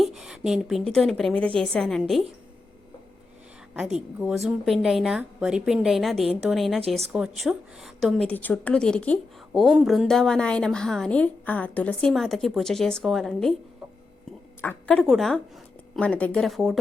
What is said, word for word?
నేను పిండితోని ప్రమిద చేశానండి. అది గోధుమ పిండి అయినా వరి పిండి అయినా దేంతోనైనా చేసుకోవచ్చు. తొమ్మిది చుట్లు తిరిగి ఓం బృందావనాయ నమః అని ఆ తులసీమాతకి పూజ చేసుకోవాలండి. అక్కడ కూడా మన దగ్గర ఫోటో